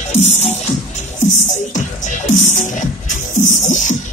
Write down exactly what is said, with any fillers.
(no speech)